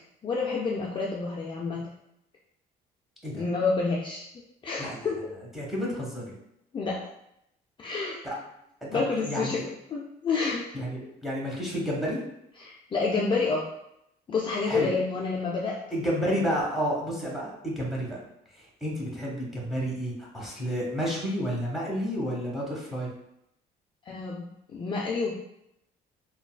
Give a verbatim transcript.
وأنا باحب المأكولات البحرية عامةً. إيه ده؟ ما باكلهاش. لا، لا، لا، أنتِ أكيد بتهزري. لأ. ط باكل طب السوشي. يعني يعني يعني ما لكيش في الجمبري؟ لأ الجمبري آه. بُص حاجات حلو. قليلة، ما هو أنا لمّا بدأت الجمبري بقى آه، بُصّي بقى، إيه الجمبري بقى؟ أنتِ بتحبي الجمبري إيه؟ أصل مشوي والّا مقلي والّا butterfly؟ آآ مقلي